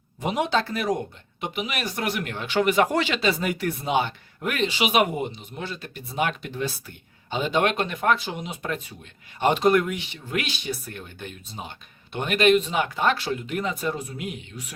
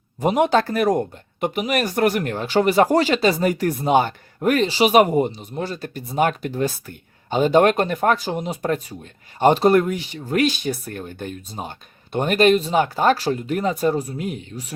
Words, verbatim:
Воно так не робить. Тобто, ну я зрозумів, якщо ви захочете знайти знак, ви що завгодно зможете під знак підвести. Але далеко не факт, що воно спрацює. А от коли вищі, вищі сили дають знак, то вони дають знак так, що людина це розуміє і усвідомлює.